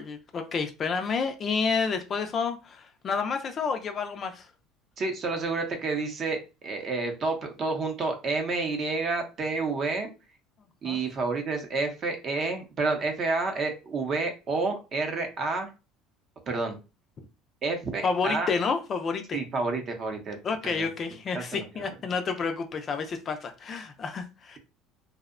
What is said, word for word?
Ok, espérame. Y eh, después de eso, ¿nada más eso o lleva algo más? Sí, solo asegúrate que dice eh, eh, todo, todo junto M Y T V Ajá. y favorita es F E, perdón, F A V O R A, perdón, F A, Favorite, ¿no? sí, Favorite. favorite, favorite, Ok, perdón. ok, Gracias, sí, gracias. no te preocupes, a veces pasa.